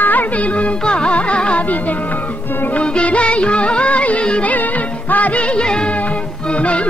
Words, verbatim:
வாழ்விலும் பாவிகள் தூங்கினையோ இதை அறிய துணை